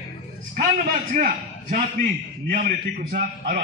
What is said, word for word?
स्थान बार जातनी नियम रीति कुछ